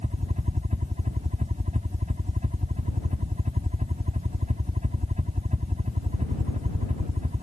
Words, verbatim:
(no speech)